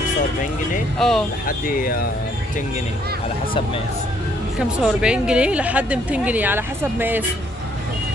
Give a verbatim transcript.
صار أربعين جنيه اه لحد مئتين جنيه على حسب مقاسه. خمسة وأربعين جنيه لحد مئتين جنيه على حسب مقاسه.